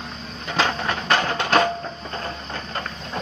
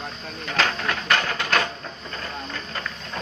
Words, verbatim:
(no speech)